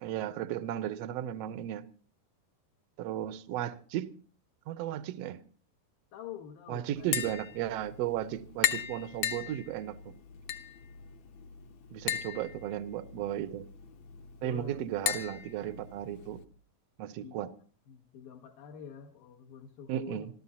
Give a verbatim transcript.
Iya, keripik kentang dari sana kan memang ini ya. Terus wajik, kamu tahu wajik nggak ya? Tahu, tahu. Wajik tuh juga enak ya, itu wajik wajik Wonosobo tuh juga enak tuh. Bisa dicoba tuh kalian buat bawa itu. Tapi mungkin tiga hari lah, tiga hari empat hari itu masih kuat. Tiga empat hari ya. Oh, mm -mm.